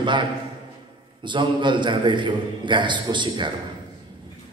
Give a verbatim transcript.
बाघ जंगल जाँदै थियो घाँसको शिकारमा।